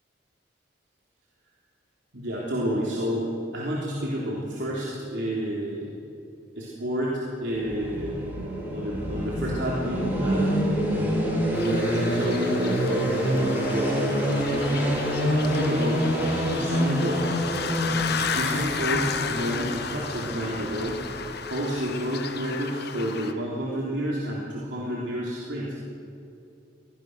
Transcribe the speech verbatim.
Yeah, totally. So I want to speak about first uh, sport uh, on the on the first time uh, when I was young. I thought well, this sport began approximately ago, called skateboarding, intended for the one hundred meters and two hundred meters sprint.